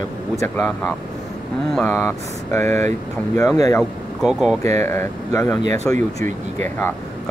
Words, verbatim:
估值啦嚇。咁啊誒同樣嘅有嗰個嘅誒兩樣嘢需要注意嘅嚇。